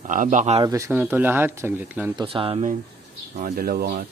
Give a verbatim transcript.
Ah, baka harvest ko na to lahat. Saglit lang to sa amin. Mga dalawang